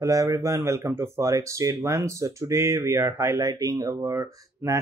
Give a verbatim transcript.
Hello everyone, welcome to Forex Trade One. So today we are highlighting our national